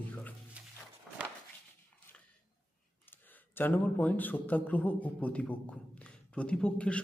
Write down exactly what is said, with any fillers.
চার নম্বর পয়েন্ট, সত্যাগ্রহ ও প্রতিপক্ষ। প্রতিপক্ষের